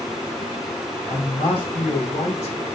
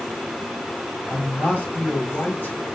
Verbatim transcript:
and not be a white